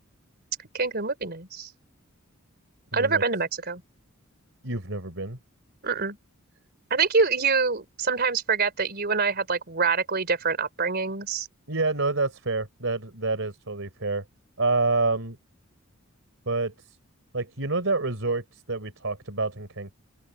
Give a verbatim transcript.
Cancun would be nice. I've never been to Mexico. You've never been? Mm-mm. I think you you sometimes forget that you and I had like radically different upbringings. Yeah, no, that's fair. That that is totally fair. Um, but like you know that resort that we talked about in Cancun?